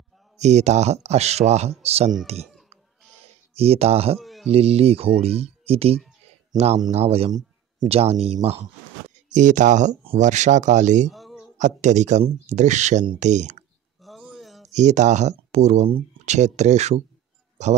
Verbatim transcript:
एताः अश्वाः सन्ति। एताः लिल्लीघोड़ी इति नाम्ना वयं जानीमः। एताः वर्षाकाले अत्यधिकं दृश्यन्ते। एताः पूर्वं क्षेत्रेषु